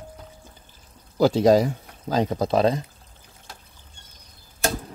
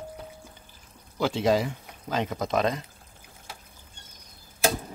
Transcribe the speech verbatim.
O tigaie mai încăpătoare.